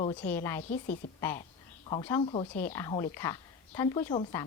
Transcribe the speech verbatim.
โครเชต์ลายที่สี่สิบแปดของช่องโครเชต์อะโฮลิกค่ะท่านผู้ชมสามารถ